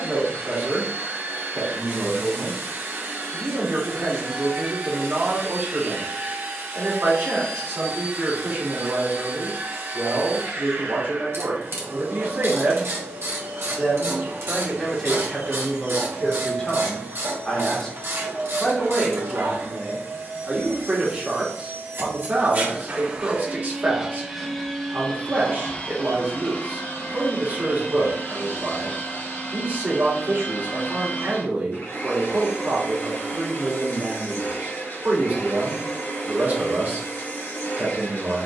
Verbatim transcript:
Hello, Professor. Captain Nemo. You and your companions will visit the Menard Oyster Bank. And if by chance some eager fishermen arrive early, well, you can watch it at work. Whatever you say, Ned. Then, trying to imitate Captain Nemo's carefree tone, I asked, by the way, Ralph May, are you afraid of sharks? On the bows, a pearl sticks fast. On the flesh, it lies loose. According to Sir's book, I replied, these Ceylon fisheries are farmed annually for a total profit of three million man years. For you, the rest of us, Captain Nemo.